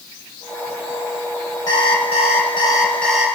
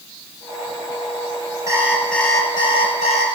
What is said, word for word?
(no speech)